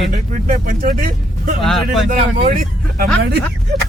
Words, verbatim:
Panchavati Panchavati अम्बावडी अम्बावडी